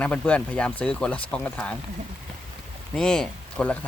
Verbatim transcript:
นะเพื่อนๆพยายามซื้อคนละสองกระถางนี่คนละกระถาง